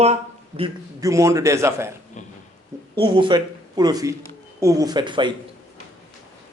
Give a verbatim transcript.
du, du monde des affaires. Ou vous faites profit, ou vous faites faillite.